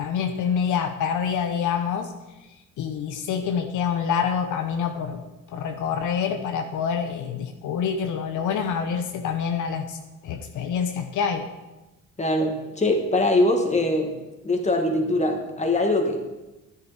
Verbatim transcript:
también estoy media perdida, digamos, y sé que me queda un largo camino por, por recorrer para poder eh, descubrirlo. Lo bueno es abrirse también a las experiencias que hay. Claro. Che, pará, y vos, eh, de esto de arquitectura, ¿hay algo que